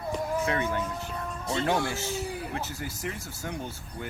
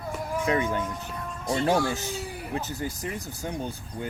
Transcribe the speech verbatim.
fairy language, or Gnomish, which is a series of symbols with